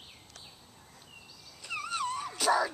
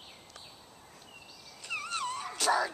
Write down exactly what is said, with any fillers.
Bird